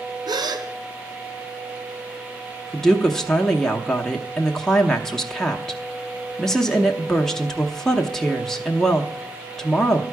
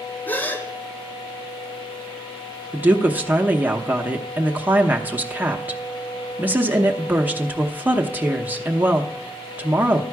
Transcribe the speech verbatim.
The Duke of Snarleyow got it, and the climax was capped. Missus Innet burst into a flood of tears, and well, tomorrow